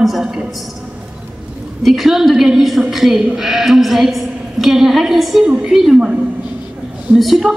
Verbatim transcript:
Circuits. Des clones de Gabi furent créés, dont Z, guerrière agressive au Q I de moyenne. Ne supporte